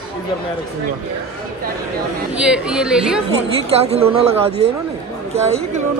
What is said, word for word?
इधर मैं रखूंगा। ये ये ले लिया फोन। ये क्या खिलौना लगा दिया इन्होंने? क्या है ये खिलौना?